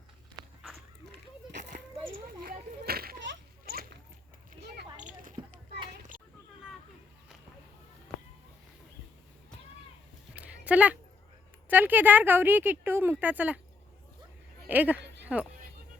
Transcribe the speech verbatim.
चला चल केदार, गौरी, किट्टू, मुक्ता, चला एक हो.